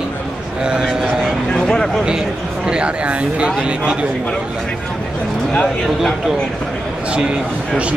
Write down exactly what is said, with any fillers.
eh, e creare anche delle video wall. Il prodotto si